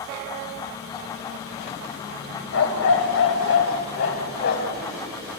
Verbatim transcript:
(no speech)